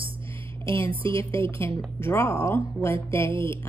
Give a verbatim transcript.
and see if they can draw what they